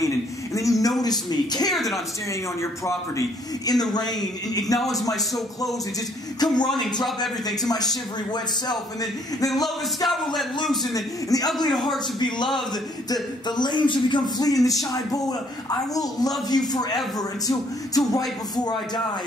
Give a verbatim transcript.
And, and then you notice me, care that I'm standing on your property in the rain, acknowledge my soaked clothes, and just come running, drop everything to my shivery wet self. And then, and then love, the sky will let loose, and the, and the ugly heart should be loved. The, the, the lame should become fleet, and the shy bold. I will love you forever until, until right before I die.